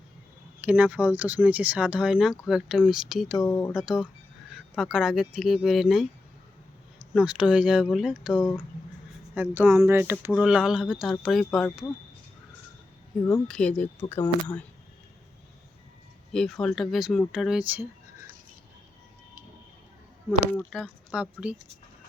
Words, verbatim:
কেনা ফল তো শুনেছি স্বাদ হয় না, খুব একটা মিষ্টি, তো ওটা তো পাকার আগের থেকেই বেড়ে নেয়, নষ্ট হয়ে যাবে বলে। তো একদম আমরা এটা পুরো লাল হবে তারপরেই পারবো এবং খেয়ে দেখবো কেমন হয়। এই ফলটা বেশ মোটা রয়েছে, মোটা মোটা পাপড়ি।